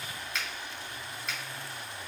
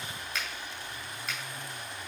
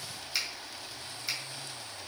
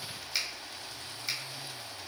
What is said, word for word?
(no speech)